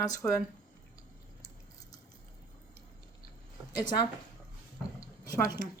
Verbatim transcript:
That's skön. I co? Smaczne.